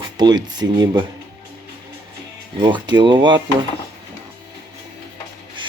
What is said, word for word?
в плитці ніби двохкіловатна.